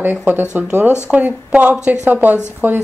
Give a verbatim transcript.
خودتون درست کنید، با آبجکت ها بازی کنید